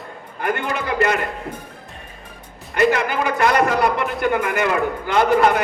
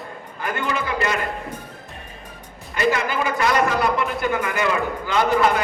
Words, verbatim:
అది కూడా ఒక బ్యాడే. అయితే అన్న కూడా చాలా సార్లు అప్పటి నుంచే నన్ను అనేవాడు, రాజు రాదా